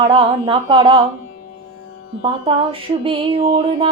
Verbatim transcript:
নাড়া নাকাড়া বাতাস বেয়ে ওড়না